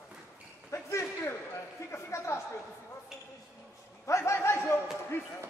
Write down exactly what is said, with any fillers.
Tem que vir, Pedro. Fica, fica atrás, Pedro. Vai, vai, vai, João. Isso.